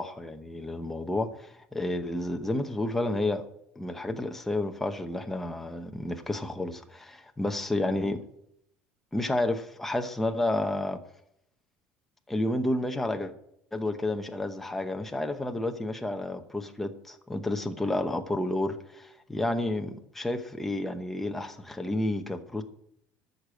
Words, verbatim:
يعني للموضوع. آه، ز- زي ما انت بتقول فعلا، هي من الحاجات الأساسية ما ينفعش اللي احنا نفكسها خالص. بس يعني مش عارف، حاسس ان انا اليومين دول ماشي على جدول كده مش ألذ حاجة. مش عارف، انا دلوقتي ماشي على برو سبليت وانت لسه بتقول على ابر ولور. يعني شايف ايه؟ يعني ايه الأحسن؟ خليني كبرو